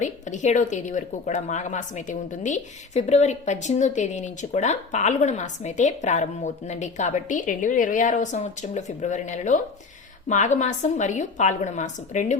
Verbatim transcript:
పదిహేడవ తేదీ వరకు కూడా మాఘమాసం అయితే ఉంటుంది. ఫిబ్రవరి పద్దెనిమిదో తేదీ నుంచి కూడా పాల్గొన మాసం అయితే ప్రారంభమవుతుందండి. కాబట్టి రెండు వేల ఇరవై ఆరవ సంవత్సరంలో ఫిబ్రవరి నెలలో మాఘమాసం మరియు పాల్గొన మాసం రెండు